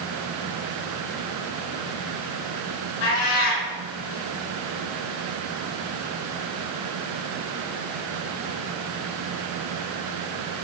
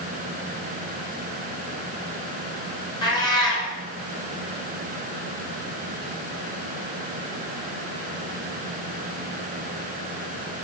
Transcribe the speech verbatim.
(no speech)